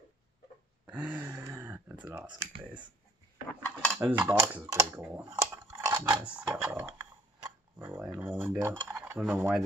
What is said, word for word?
That's an awesome face. And this box is pretty cool. Yes, got a little, little animal window. I don't know why